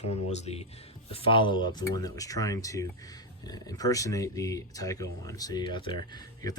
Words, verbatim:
one was the, the follow-up, the one that was trying to uh, impersonate the Taiko one. So you got there, you got